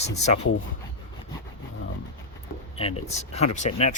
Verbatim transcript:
and supple, um, and it's one hundred percent natural.